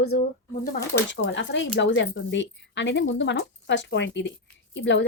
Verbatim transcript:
Blouse ముందు మనం కొలుచుకోవాలి. అసలు ఈ బ్లౌజ్ ఎంత ఉంది అనేది ముందు మనం ఫస్ట్ పాయింట్ ఇది. ఈ బ్లౌజ్